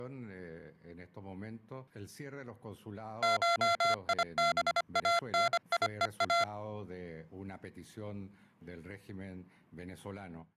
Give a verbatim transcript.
Eh, en estos momentos, el cierre de los consulados nuestros en Venezuela fue resultado de una petición del régimen venezolano.